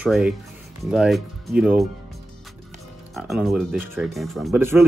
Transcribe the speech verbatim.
tray. Like, you know, I don't know where the dish tray came from, but it's really